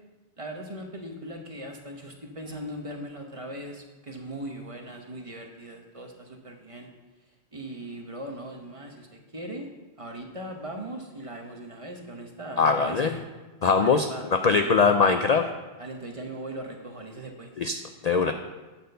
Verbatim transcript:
La verdad es una película que hasta yo estoy pensando en vérmela otra vez, que es muy buena, es muy divertida, todo está súper bien. Y bro, no, es más, si usted quiere, ahorita vamos y la vemos de una vez, que aún está, Hágale. avance. Vale, Vamos, va. una película de Minecraft. Vale, entonces ya yo voy y lo recojo, alícese pues. Listo, de una.